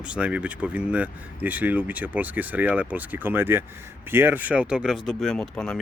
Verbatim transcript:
Przynajmniej być powinny, jeśli lubicie polskie seriale, polskie komedie. Pierwszy autograf zdobyłem od pana